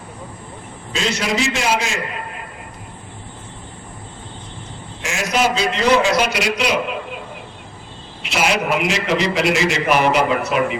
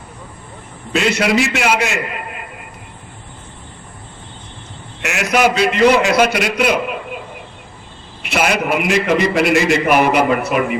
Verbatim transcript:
बेशर्मी पे आ गए। ऐसा वीडियो, ऐसा चरित्र शायद हमने कभी पहले नहीं देखा होगा मंदसौर